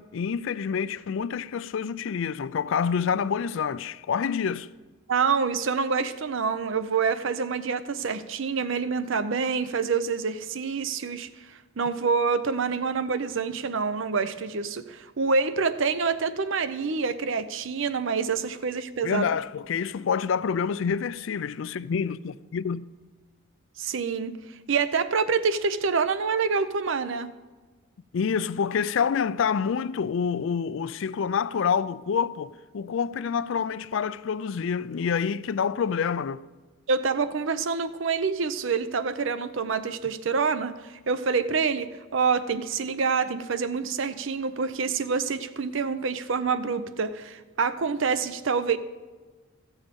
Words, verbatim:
e infelizmente muitas pessoas utilizam, que é o caso dos anabolizantes. Corre disso. Não, isso eu não gosto não. Eu vou é fazer uma dieta certinha, me alimentar bem, fazer os exercícios. Não vou tomar nenhum anabolizante não, não gosto disso. O whey protein eu até tomaria, creatina, mas essas coisas pesadas. Verdade, porque isso pode dar problemas irreversíveis no seu rim, no seu fígado. Sim. E até a própria testosterona não é legal tomar, né? Isso, porque se aumentar muito o, o, o ciclo natural do corpo, o corpo ele naturalmente para de produzir. E aí que dá o problema, né? Eu tava conversando com ele disso, ele tava querendo tomar testosterona, eu falei pra ele, ó, tem que se ligar, tem que fazer muito certinho, porque se você, tipo, interromper de forma abrupta, acontece de talvez...